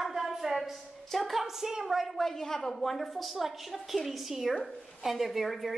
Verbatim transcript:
I'm done, folks. So come see them right away. You have a wonderful selection of kitties here, and they're very, very